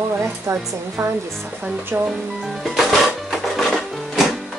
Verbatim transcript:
嗰個咧，再整翻熱十分鐘。